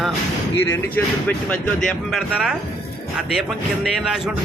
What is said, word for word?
ఈ రెండు చేతులు పెట్టి మధ్యలో దీపం పెడతారా? ఆ దీపం కింద ఏం రాసి ఉంటుంది?